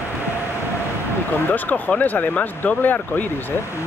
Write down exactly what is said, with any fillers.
Y con dos cojones, además, doble arcoiris, ¿eh?